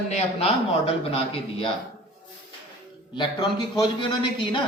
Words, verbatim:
ने अपना मॉडल बना के दिया। इलेक्ट्रॉन की खोज भी उन्होंने की ना,